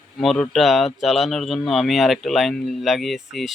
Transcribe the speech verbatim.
মোটরটা চালানোর জন্য আমি আরেকটা লাইন লাগিয়েছি।